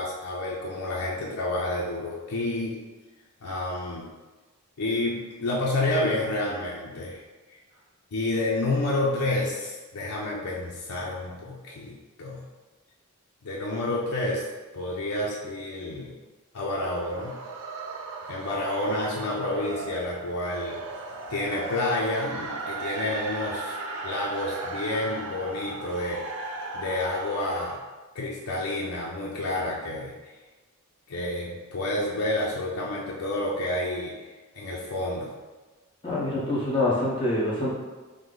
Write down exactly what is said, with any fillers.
a ver cómo la gente trabaja de duro aquí. am, y la pasaría bien realmente. Y de número tres, déjame pensar un poquito. De número tres, podrías ir a Barahona. En Barahona es una provincia la cual tiene playa y tiene unos lagos bien bonitos de, de agua cristalina, muy clara, que, que puedes ver absolutamente todo lo que hay en el fondo. Ah, mira tú, suena bastante, bastante